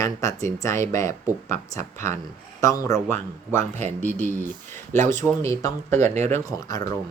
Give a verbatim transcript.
การตัดสินใจแบบปุบปับฉับพลันต้องระวังวางแผนดีๆแล้วช่วงนี้ต้องเตือนในเรื่องของอารมณ์